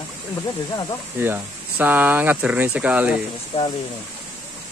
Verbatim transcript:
Embernya dari sana toh? Iya, sangat jernih sekali. Sangat jernih sekali ini.